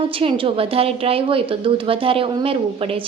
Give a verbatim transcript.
છે. જો વધારે ડ્રાય હોય તો દૂધ વધારે ઉમેરવું પડે છે.